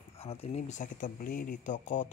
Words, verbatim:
Alat ini bisa kita beli di toko